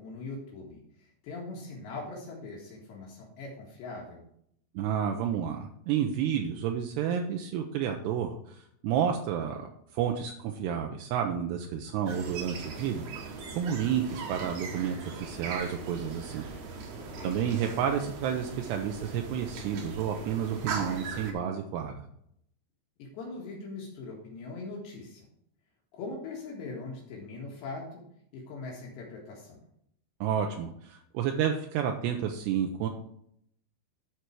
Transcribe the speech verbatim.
como no YouTube, tem algum sinal para saber se a informação é confiável? Ah, vamos lá. Em vídeos, observe se o criador mostra fontes confiáveis, sabe, na descrição ou durante o vídeo, como links para documentos oficiais ou coisas assim. Também repare se traz especialistas reconhecidos ou apenas opiniões sem base clara. E quando o vídeo mistura opinião e notícia, como perceber onde termina o fato e começa a interpretação? Ótimo. Você deve ficar atento assim